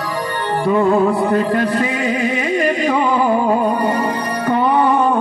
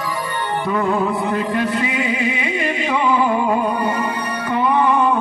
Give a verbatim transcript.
दोस्त कसे तो